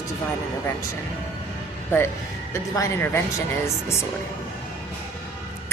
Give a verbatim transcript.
divine intervention. But the divine intervention is the sword.